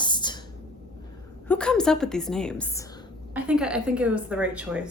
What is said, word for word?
Who comes up with these names? I think I think it was the right choice.